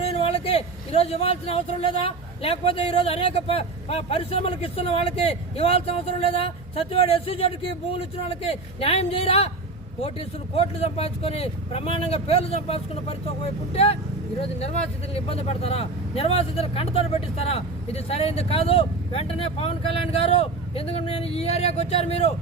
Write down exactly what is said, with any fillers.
వాళ్ళకి ఈరోజు ఇవ్వాల్సిన అవసరం లేదా? లేకపోతే ఈరోజు అనేక పరిశ్రమలకు ఇస్తున్న వాళ్ళకి ఇవ్వాల్సిన అవసరం లేదా? సత్యవాడ ఎస్సీజెడ్కి భూములు ఇచ్చిన వాళ్ళకి న్యాయం చేయరా? కోటీసులు కోట్లు సంపాదించుకొని బ్రహ్మాండంగా పేర్లు సంపాదించుకున్న పరిస్థితి ఒకవైపు ఉంటే ఈరోజు నిర్వాసితులను ఇబ్బంది పెడతారా? నిర్వాసితులు కంటతోడు పెట్టిస్తారా? ఇది సరైనది కాదు. వెంటనే పవన్ కళ్యాణ్ గారు, ఎందుకంటే నేను ఈ ఏరియాకి వచ్చారు, మీరు